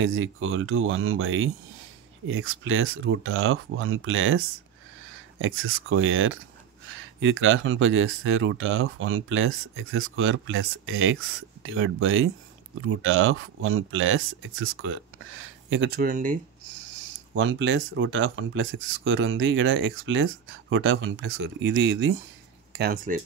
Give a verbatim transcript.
is equal to one by x plus root of one plus x square. This cross multiply cheste root of one plus x square plus x divided by root of one plus x square. ఇక్కడ చూడండి one plus root of one plus x square ఉంది, ఇక్కడ x plus root of one plus square. ఇది ఇది cancel.